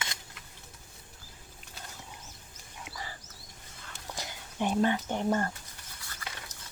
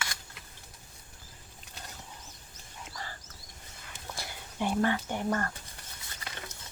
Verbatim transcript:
ใหญ่มากใหญ่มาก